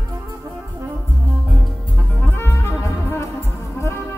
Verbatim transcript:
(no speech)